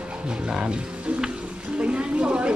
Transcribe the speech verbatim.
ร้าน